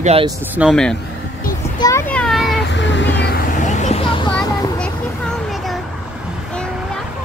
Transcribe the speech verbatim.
Guys, the snowman. We started on a snowman. This is the bottom, this is how middle, and we